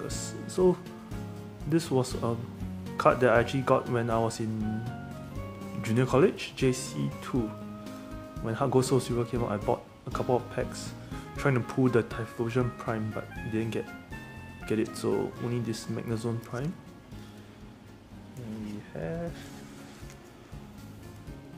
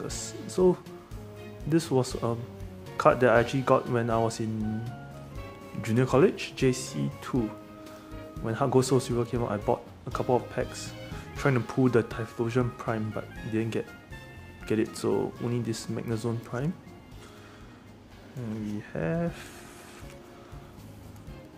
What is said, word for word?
So this was a card that I actually got when I was in junior college, J C two. When Heart Gold Soul Silver came out, I bought a couple of packs trying to pull the Typhlosion Prime, but didn't get get it, so only this Magnezone Prime. And we have